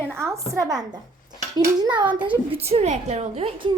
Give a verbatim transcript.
Yani al, sıra bende. Birincinin avantajı bütün renkler oluyor. İkinci